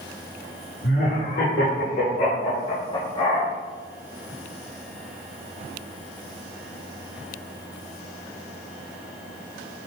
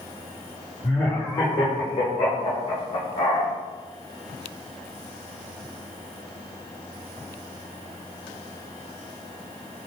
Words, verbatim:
(no speech)